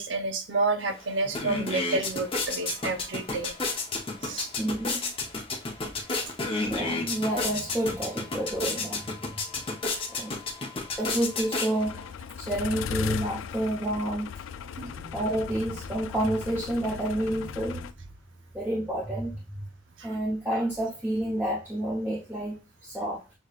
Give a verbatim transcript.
and a small happiness from little victories every day. Yeah, that's so correct. You're doing that. Food to show serenity, laughter, warmth, all of these from conversation that are meaningful, very important, and kinds of feeling that you know make life soft.